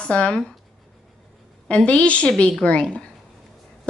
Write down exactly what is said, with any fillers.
awesome. And these should be green.